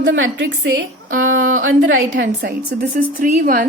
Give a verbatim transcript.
the matrix A uh, on the right hand side. So this is three, one.